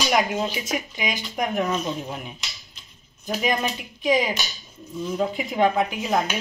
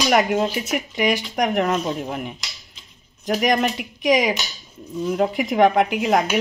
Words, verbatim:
लगे किसी टेस्ट तार जना पड़ोनी जदि आम टिके रखी पाटिकी लगे